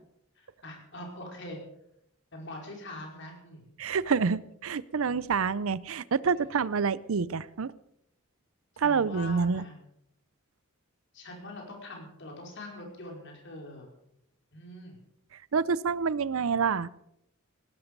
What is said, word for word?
อ่ะเออโอเคแต่หมอชื่อช้างนะอืม ก็น้องช้างไงแล้วเธอจะทำอะไรอีกอ่ะหึถ้าเราอยู่ในเราว่านั้นอ่ะนะฉันว่าเราต้องทำเราต้องสร้างรถยนต์นะเธออืมเราจะสร้างมันยังไงล่ะ